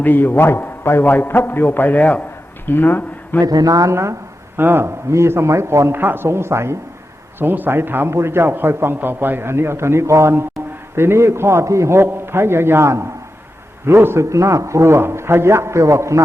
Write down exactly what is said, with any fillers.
ดีไวไปไวแป๊บเดียวไปแล้วนะไม่ใช่นานนะเออมีสมัยก่อนพระสงสัยสงสัยถามพระพุทธเจ้าคอยฟังต่อไปอันนี้เอาเท่านี้ก่อนทีนี้ข้อที่หกพยายานรู้สึกน่ากลัวพยะไปว่า